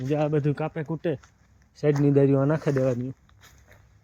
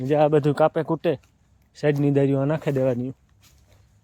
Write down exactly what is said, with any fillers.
જે આ બધું કાપે કૂટે સાઈડની દારીઓ નાખી દેવાની.